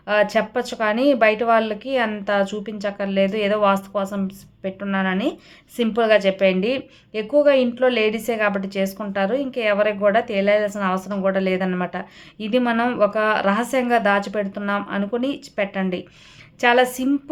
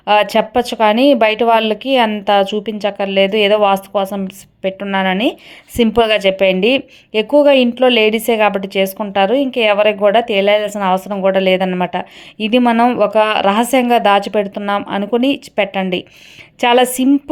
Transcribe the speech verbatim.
చెప్పచ్చు, కానీ బయట వాళ్ళకి అంత చూపించక్కర్లేదు. ఏదో వాస్తు కోసం పెట్టున్నానని సింపుల్గా చెప్పేయండి. ఎక్కువగా ఇంట్లో లేడీసే కాబట్టి చేసుకుంటారు, ఇంకా ఎవరికి కూడా తెలియాల్సిన అవసరం కూడా లేదన్నమాట. ఇది మనం ఒక రహస్యంగా దాచిపెడుతున్నాం అనుకుని పెట్టండి. చాలా సింపుల్